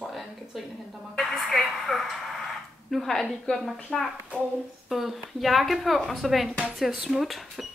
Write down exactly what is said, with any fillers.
Jeg tror, at Anne-Katrine henter mig. Det skal jeg på. Nu har jeg lige gjort mig klar og fået jakke på, og så var jeg bare til at smutte.